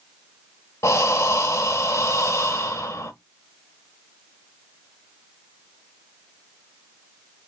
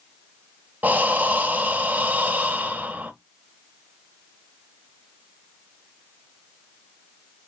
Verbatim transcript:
(no speech)